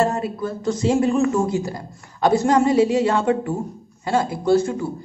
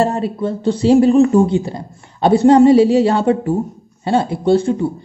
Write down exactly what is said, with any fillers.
Are equal, तो same बिल्कुल to की तरह। अब इसमें हमने ले लिया यहाँ पर टू है ना, इक्वल्स टू टू।